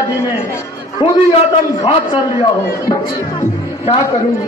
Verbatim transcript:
ने खुद ही आत्मघात कर लिया हो, क्या करूं।